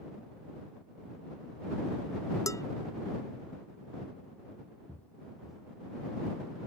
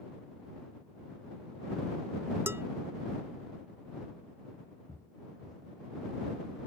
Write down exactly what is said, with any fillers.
(no speech)